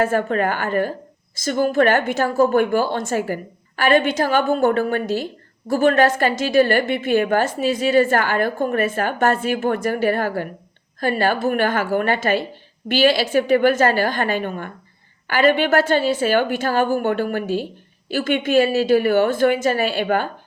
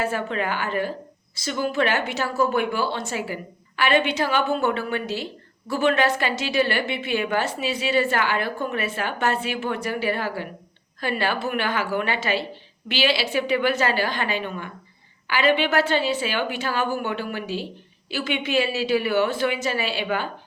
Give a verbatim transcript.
राजाफोरा आरो सुबुंफोरा बिथांखौ बयबो अनसायगोन। आरो बिथाङा बुंबावदोंमोन दि गुबुन राजखान्थि दोलो बि पि एफआ स्निजि रोजा आरो कंग्रेसआ बाजि भटजों देरहागोन होनना बुंनो हागौ, नाथाय बियो एक्सेप्टेबल जानो हानाय नङा। आरो बे बाथ्रानि सायाव बिथाङा बुंबावदोंमोन दि इउ पि पि एलनि दोलोआव जइन जानाय एबा